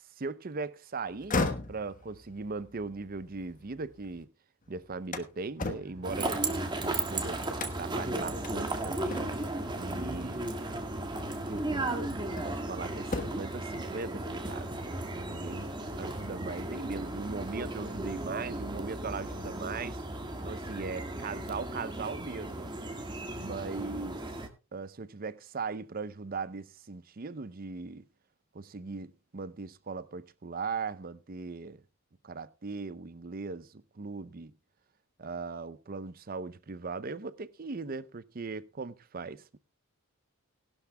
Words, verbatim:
se eu tiver que sair para conseguir manter o nível de vida que minha família tem, né? Embora eu trabalhe bastante, cinquenta a cinquenta aqui em casa. Ajuda mais, nem menos. No momento eu ajudei mais, no momento ela ajuda mais. Então, assim, é casal, casal mesmo. Mas uh, se eu tiver que sair para ajudar nesse sentido de conseguir manter escola particular, manter o karatê, o inglês, o clube, uh, o plano de saúde privado, aí eu vou ter que ir, né? Porque como que faz?